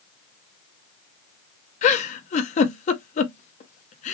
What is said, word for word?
(no speech)